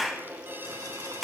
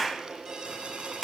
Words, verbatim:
(no speech)